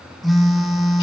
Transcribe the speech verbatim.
(no speech)